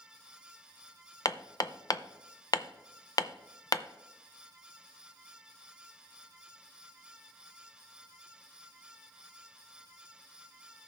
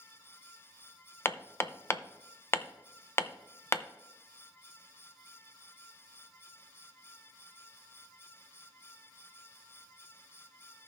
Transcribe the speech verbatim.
(no speech)